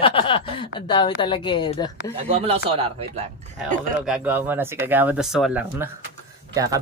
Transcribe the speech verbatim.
Ang dami talaga eh. Gagawa mo lang solar, wait lang. Ay, bro, gagawa mo na si Kagawad na solar na. Kaya